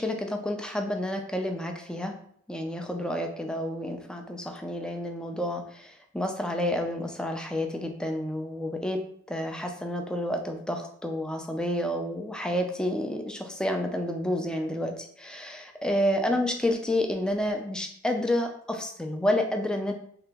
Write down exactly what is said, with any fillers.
مشكلة كده وكنت حابة إن أنا أتكلم معاك فيها، يعني آخد رأيك كده وينفع تنصحني، لأن الموضوع مأثّر عليَّ أوي ومأثّر على حياتي جدًا، وبقيت حاسة إن أنا طول الوقت في ضغط وعصبية، وحياتي الشخصية عامةً بتبوظ يعني دلوقتي. آآ أنا مشكلتي إن أنا مش قادرة أفصل ولا قادرة إن